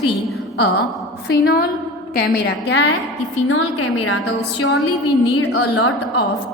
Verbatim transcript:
three अ phenol camera क्या है कि फिनोल कैमरा तो surely we need a lot of